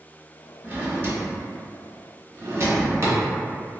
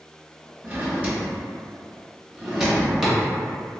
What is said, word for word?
(no speech)